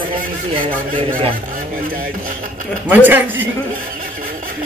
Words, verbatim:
Ini sih ya yang dia dia. Macam anjing.